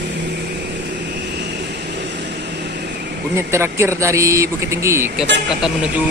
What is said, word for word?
Unit terakhir dari Bukit Tinggi keberangkatan menuju